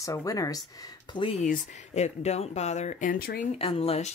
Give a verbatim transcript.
So winners, please it, don't bother entering unless